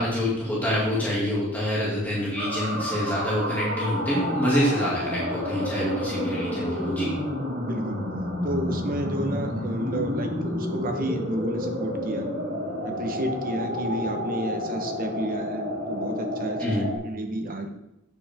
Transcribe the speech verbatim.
जो होता है वो चाहिए होता है रेदर देन रिलीजन से ज़्यादा वो कनेक्ट नहीं होते, वो मज़े से ज़्यादा कनेक्ट होते हैं, चाहे वो किसी भी रिलीजन के हों। जी। बिल्कुल। तो उसमें जो ना अ, मतलब लाइक उसको काफ़ी लोगों ने सपोर्ट किया, एप्रिशिएट किया कि भई आपने ये ऐसा स्टेप लिया है, तो बहुत अच्छा है, हुँ, हुँ। सोसाइटी के लिए भी आज